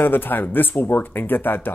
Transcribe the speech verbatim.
of the time this will work and get that done.